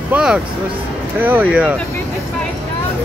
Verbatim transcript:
bucks. Hell yeah.